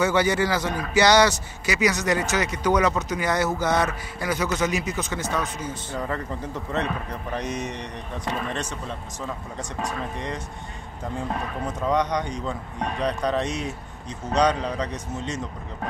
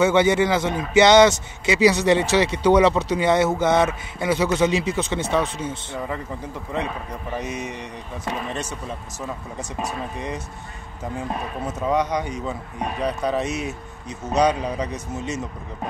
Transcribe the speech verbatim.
Juego ayer en las Olimpiadas, ¿qué piensas del hecho de que tuvo la oportunidad de jugar en los Juegos Olímpicos con Estados Unidos? La verdad que contento por él, porque por ahí se lo merece por la persona, por la clase de persona que es, también por cómo trabaja y bueno, y ya estar ahí y jugar, la verdad que es muy lindo, porque por